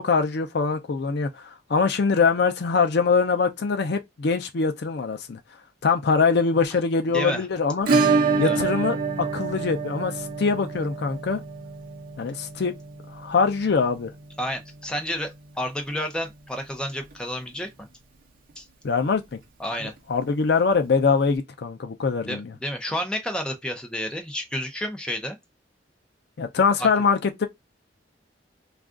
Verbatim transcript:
harcıyor falan kullanıyor. Ama şimdi Real Madrid'in harcamalarına baktığında da hep genç bir yatırım var aslında. Tam parayla bir başarı geliyor Değil mi? olabilir ama yatırımı akıllıca yapıyor. Ama City'ye bakıyorum kanka. Yani City harcıyor abi. Aynen. Sence Re- Arda Güler'den para kazanacak, kazanabilecek mi? Real Madrid mi? Aynen. Arda Güler var ya, bedavaya gitti kanka, bu kadar Değil, demiyor. değil mi? Şu an ne kadar da piyasa değeri? Hiç gözüküyor mu şeyde? Ya transfer Market. markette